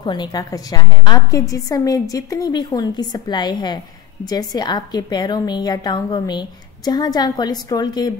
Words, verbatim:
खोने का खदशा है। आपके जिस्म में जितनी भी खून की सप्लाई है, जैसे आपके पैरों में या टांगों में, जहाँ जहाँ कोलेस्ट्रॉल के